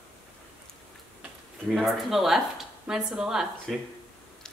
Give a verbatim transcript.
Give me an arc. To the left. Mine's to the left. See?